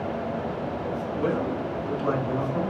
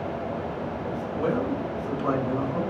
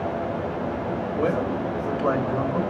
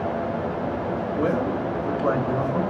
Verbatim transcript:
Bueno, ese fue el